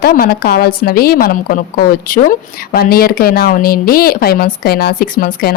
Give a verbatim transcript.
మనకు కావాల్సినవి మనం కొనుక్కోవచ్చు. One ఇయర్కైనా అవనండి, five మంత్స్కైనా six మంత్స్కైనా